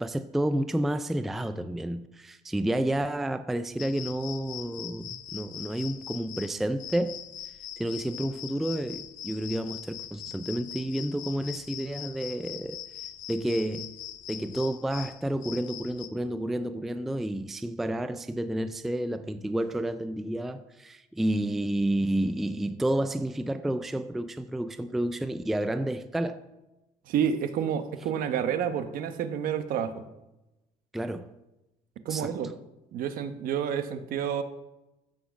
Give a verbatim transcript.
va a ser todo mucho más acelerado también. Si hoy día ya pareciera que no, no, no hay un, como un presente, sino que siempre un futuro, eh, yo creo que vamos a estar constantemente viviendo como en esa idea de, de que, de que todo va a estar ocurriendo, ocurriendo, ocurriendo, ocurriendo, ocurriendo, y sin parar, sin detenerse las veinticuatro horas del día, y, y, y todo va a significar producción, producción, producción, producción, y, y a grandes escalas. Sí, es como, es como una carrera por quién hace primero el trabajo. Claro, Es como exacto. eso. Yo he, sen- yo he sentido